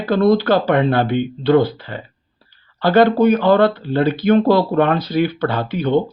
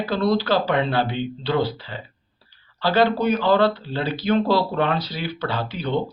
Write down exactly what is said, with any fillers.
कनूत का पढ़ना भी दुरुस्त है। अगर कोई औरत लड़कियों को कुरान शरीफ पढ़ाती हो